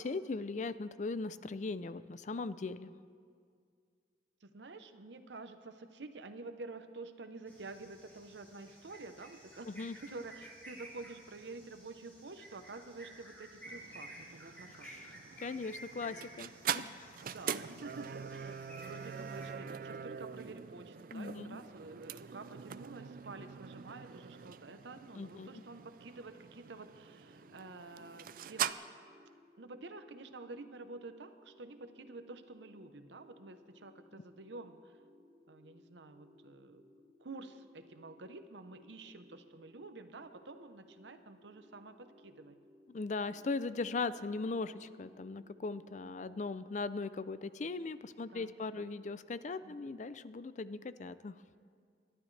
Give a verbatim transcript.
Сети влияют на твое настроение вот на самом деле? Ты знаешь, мне кажется, соцсети, они, во-первых, то, что они затягивают, это уже одна история, да, вот эта, Мгм. которая ты заходишь проверить рабочую почту, оказываешься в вот этих рилсах непонятно как. Конечно, классика. Да, вроде думаешь, я сейчас только проверю почту, да, и вот Мгм. раз э, рука потянулась, палец нажимает уже что-то. Это одно. Но то, Мгм. что он подкидывает какие-то вот э, такие Ну, во-первых, конечно, алгоритмы работают так, что они подкидывают то, что мы любим, да. Вот мы сначала, когда задаем, э, я не знаю, вот э, курс этим алгоритмам, мы ищем то, что мы любим, да, а потом он начинает нам то же самое подкидывать. Да, стоит задержаться немножечко там на каком-то одном на одной какой-то теме, Да, посмотреть пару видео с котятами, и дальше будут одни котята.